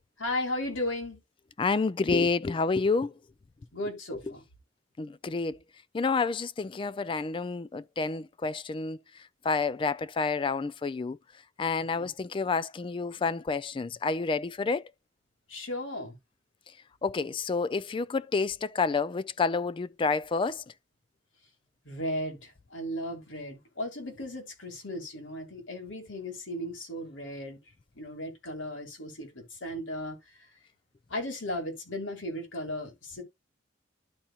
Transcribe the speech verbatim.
Hi, how you doing? I'm great. How are you? Good so far. Great. You know, I was just thinking of a random uh, ten question fire, rapid fire round for you. And I was thinking of asking you fun questions. Are you ready for it? Sure. Okay, so if you could taste a color, which color would you try first? Red. I love red. Also because it's Christmas, you know, I think everything is seeming so red. You know, red color I associate with Santa. I just love it. It's been my favorite color. Si-